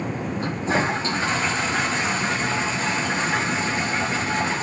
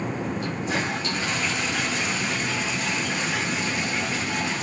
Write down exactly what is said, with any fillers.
(no speech)